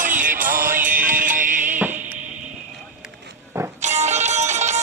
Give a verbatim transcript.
(no speech)